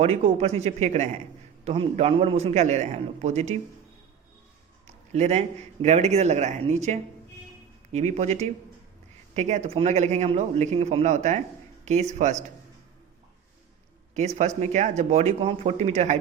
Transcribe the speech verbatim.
Body को ऊपर से नीचे फेंक रहे हैं तो हम डाउनवर्ड मोशन क्या ले रहे हैं, हम लोग पॉजिटिव ले रहे हैं। ग्रेविटी किधर लग रहा है, नीचे, ये भी पॉजिटिव, ठीक है। तो फॉर्मूला क्या लिखेंगे हम लोग, लिखेंगे फॉर्मूला होता है केस फर्स्ट। केस फर्स्ट में क्या, जब बॉडी को हम चालीस मीटर हाइट